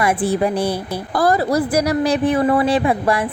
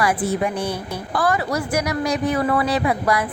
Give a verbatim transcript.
आजीवन है और उस जन्म में भी उन्होंने भगवान